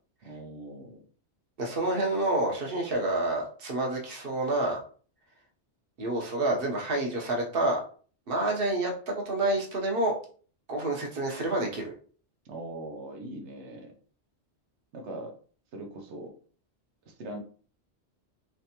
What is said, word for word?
でその辺の初心者がつまずきそうな要素が全部排除された、麻雀やったことない人でもごふん説明すればできる。ああ、いいね。なんか、それこそ、知らん、